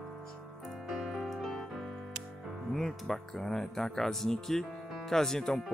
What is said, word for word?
Muito bacana. Tem uma casinha aqui. A casinha tá um pouco